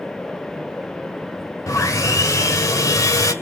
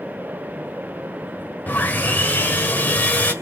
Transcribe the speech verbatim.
(no speech)